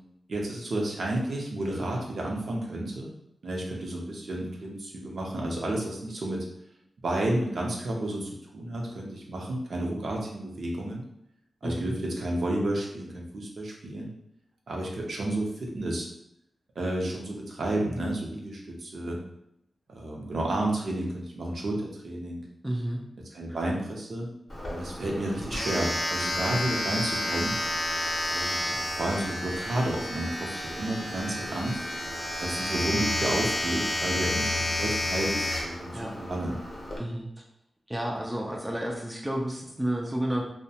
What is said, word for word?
Jetzt ist es so, dass ich eigentlich moderat wieder anfangen könnte. Ne, ich könnte so ein bisschen Klimmzüge machen. Also, alles, was nicht so mit Bein, Ganzkörper so zu tun hat, könnte ich machen. Keine ruckartigen Bewegungen. Also, ich dürfte jetzt kein Volleyball spielen, kein Fußball spielen, aber ich könnte schon so Fitness, äh, schon so betreiben, ne? So Liegestütze, ähm, genau, Armtraining könnte ich machen, Schultertraining, Mhm. jetzt keine Beinpresse, aber das fällt mir richtig schwer. Also, da wieder reinzukommen, und vor allem so 'ne Blockade auf meinem Kopf. Ich habe immer die ganze Zeit Angst, dass diese Wunde wieder aufgeht, weil der nicht komplett heil ist, so so Ja. lange. Mhm. Ja, also als allererstes, ich glaube, es ist eine sogenannte